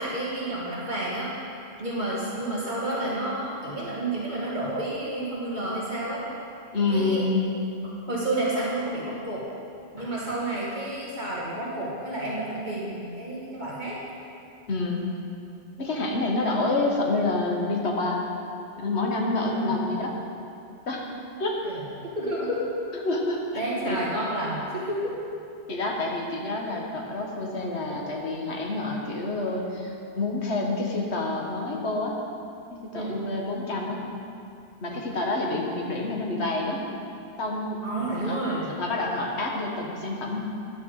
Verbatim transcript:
cái cái nhọn nắp vàng á, nhưng mà s nhưng mà sau đó là nó cảm giác là giống như là nó đổi không như lời hay sao ấy. Cái Ừm. hồi xưa thì em xài không có bị móc cụt, nhưng mà sau này cái xài bị móc cụt, thế là em lại phải tìm cái cái loại khác. Ừm. Mấy cái hãng này nó đổi phần đây là liên tục à, mỗi năm nó đổi một lần vậy đó. Ừm. Đáng xài, ngon lành. Thì đó, tại vì chị nhớ là đợt đó Fuji là tại vì hãng họ, kiểu, muốn thêm cái filter mới vô á, cái filter Ừm. U-V bốn trăm á. Mà cái filter đó thì bị nhược điểm là nó bị vàng á, xong Ờ, đúng họ rồi. họ bắt đầu họ áp lên từng sản phẩm.